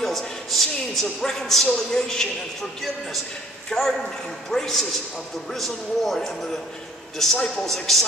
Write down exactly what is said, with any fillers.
scenes of reconciliation and forgiveness, garden embraces of the risen Lord, and the disciples excited